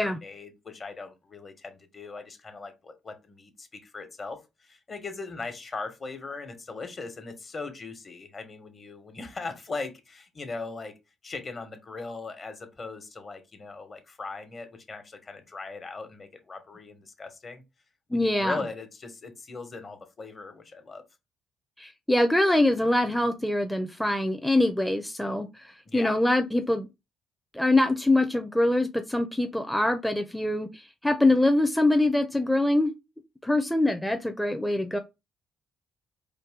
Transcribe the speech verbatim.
Yeah. made, which I don't really tend to do. I just kind of like let, let the meat speak for itself, and it gives it a nice char flavor, and it's delicious, and it's so juicy. I mean, when you when you have like you know like chicken on the grill as opposed to like you know like frying it, which can actually kind of dry it out and make it rubbery and disgusting. When you grill Yeah. it, it's just it seals in all the flavor, which I love. Yeah, grilling is a lot healthier than frying anyways, so, you know, Yeah. a lot of people are not too much of grillers, but some people are, but if you happen to live with somebody that's a grilling person, then that's a great way to go.